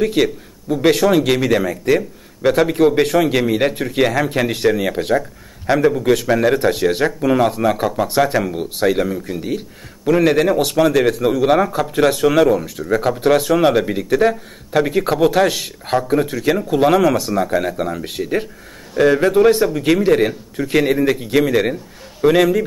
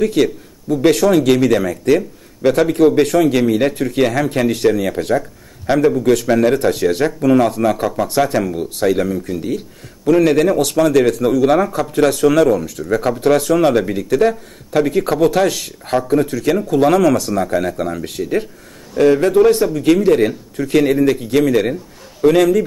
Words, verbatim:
ki bu beş on gemi demekti. Ve tabii ki o beş on gemiyle Türkiye hem kendi işlerini yapacak hem de bu göçmenleri taşıyacak. Bunun altından kalkmak zaten bu sayıyla mümkün değil. Bunun nedeni Osmanlı Devleti'nde uygulanan kapitülasyonlar olmuştur. Ve kapitülasyonlarla birlikte de tabii ki kabotaj hakkını Türkiye'nin kullanamamasından kaynaklanan bir şeydir. Ee, ve dolayısıyla bu gemilerin, Türkiye'nin elindeki gemilerin önemli bir